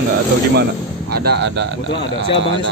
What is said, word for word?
Nggak atau gimana? Ada, ada, ada. ada. Si abangnya